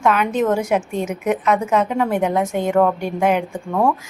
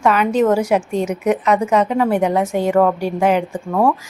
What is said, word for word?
தாண்டி ஒரு சக்தி இருக்குது. அதுக்காக நம்ம இதெல்லாம் செய்கிறோம் அப்படின்னு தான் எடுத்துக்கணும்.